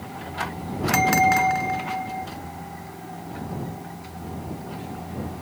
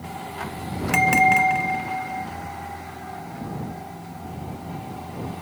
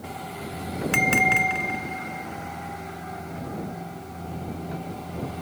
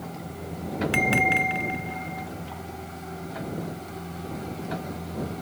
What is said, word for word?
(no speech)